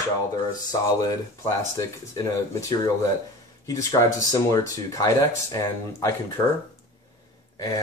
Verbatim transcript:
shell. They're a solid plastic in a material that he describes as similar to Kydex, and I concur.